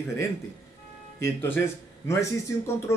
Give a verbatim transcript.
diferente. Y entonces no existe un control